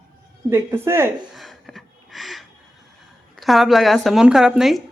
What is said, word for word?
দেখতেছে খারাপ লাগা আছে, মন খারাপ নেই?